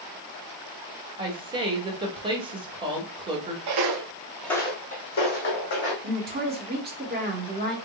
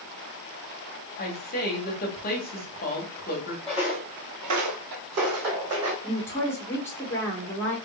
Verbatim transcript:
I say that the place is called Clover. When the toys reached the ground, the life